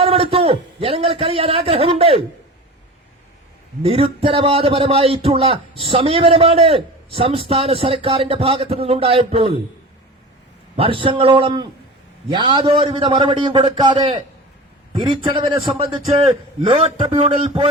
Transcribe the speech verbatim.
തീരുമാനമെടുത്തു. ജനങ്ങൾക്കറിയാൻ ആഗ്രഹമുണ്ട്. നിരുത്തരവാദപരമായിട്ടുള്ള സമീപനമാണ് സംസ്ഥാന സർക്കാരിന്റെ ഭാഗത്തു നിന്നുണ്ടായിട്ടുള്ളത്. വർഷങ്ങളോളം യാതൊരുവിധ മറുപടിയും കൊടുക്കാതെ തിരിച്ചടവിനെ സംബന്ധിച്ച് ലോ ട്രിബ്യൂണൽ